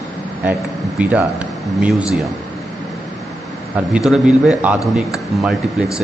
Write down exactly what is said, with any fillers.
এক বিরাট মিউজিয়াম, আর ভিতরে মিলবে আধুনিক মাল্টিপ্লেক্সের